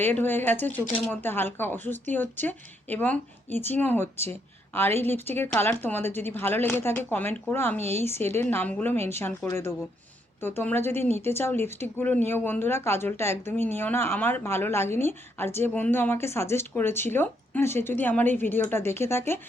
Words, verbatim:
Red হয়ে গেছে, চোখের মধ্যে হালকা অস্বস্তি হচ্ছে এবং ইচিংও হচ্ছে। আর এই লিপস্টিকের কালার তোমাদের যদি ভালো লেগে থাকে কমেন্ট করো, আমি এই শেডের নামগুলো মেনশান করে দেবো। তো তোমরা যদি নিতে চাও লিপস্টিকগুলো নিও বন্ধুরা, কাজলটা একদমই নিও না, আমার ভালো লাগেনি। আর যে বন্ধু আমাকে সাজেস্ট করেছিল সে যদি আমার এই ভিডিওটা দেখে থাকে